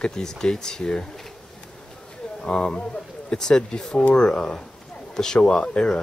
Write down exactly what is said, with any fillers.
Look at these gates here. Um, it said before uh, the Showa era